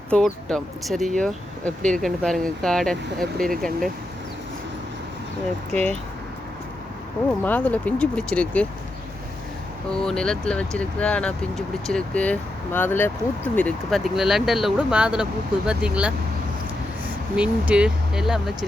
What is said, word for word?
தோட்டம் சரியோ எப்படி இருக்குன்னு பாருங்கள், கார்டன் எப்படி இருக்குண்டு. ஓகே. ஓ மாதுளை பிஞ்சு பிடிச்சிருக்கு. ஓ நிலத்தில் வச்சுருக்குறா, ஆனால் பிஞ்சு பிடிச்சிருக்கு. மாதுளை பூத்தும் இருக்குது பார்த்தீங்களா. லண்டனில் கூட மாதுளை பூக்குது பார்த்தீங்களா. மின்ட்டு எல்லாம் வச்சு